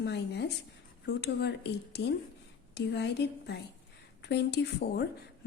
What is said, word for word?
minus root over eighteen divided by twenty-four